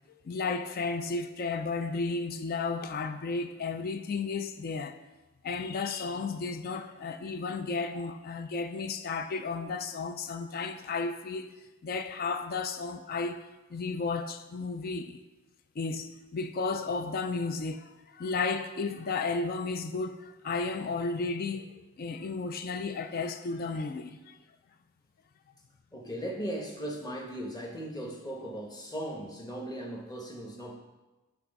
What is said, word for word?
like friendship, travel, dreams, love, heartbreak, everything is there. And the songs does not uh, even get uh, get me started on the song. Sometimes I feel that half the song I rewatch movie is because of the music. Like if the album is good, I am already uh, emotionally attached to the movie. Okay, let me express my views. I think you spoke about songs. Normally, I'm a person who's not